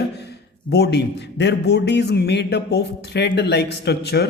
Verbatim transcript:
body. Their body is made up of thread like structure